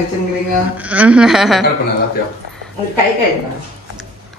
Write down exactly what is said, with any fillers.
Kicing gini nggak? Kan pernah lihat ya? Kayak kayak